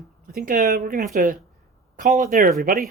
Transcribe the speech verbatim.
I think uh, we're going to have to call it there, everybody.